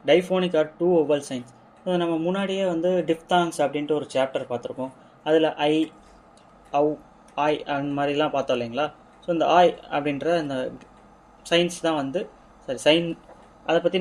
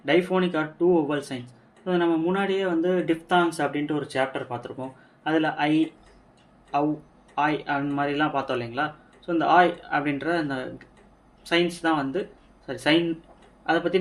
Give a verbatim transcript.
டைஃபோனிக் R two oval science. So நம்ம முன்னாடியே வந்து டிப்தாங்ஸ் அப்படின்ட்டு ஒரு சாப்டர் பார்த்துருக்கோம். அதில் ஐ, அவு, ஆய் அந்த மாதிரிலாம் பார்த்தோம் இல்லைங்களா. ஸோ இந்த ஆய் அப்படின்ற அந்த சைன்ஸ் தான் வந்து சரி சைன் அதை பற்றி